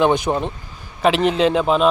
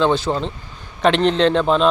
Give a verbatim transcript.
പശുവാണ്. കടിഞ്ഞില്ല തന്നെ പന